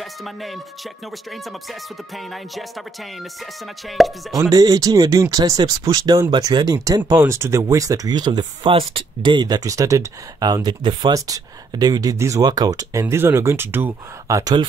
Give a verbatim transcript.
best in my name. Check no restraints, I'm obsessed with the pain. I ingest, I retain, assess and I change. On day eighteen, we are doing triceps push down, but we're adding ten pounds to the weights that we used on the first day that we started, um, the, the first day we did this workout. And this one we're going to do uh, twelve